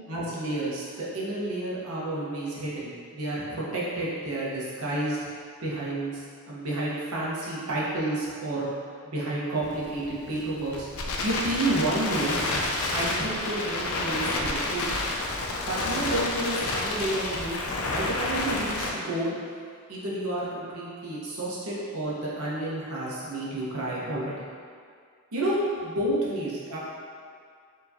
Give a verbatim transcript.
That's layers. The inner layer are always hidden. They are protected. They are disguised behind um, behind fancy titles or behind complicated paperworks. You peel one layer and slip to the next layer in the truth. Consumer learning is unwavering. By the time you reach the core, either you are completely exhausted or the onion has made you cry already. You know, both ways.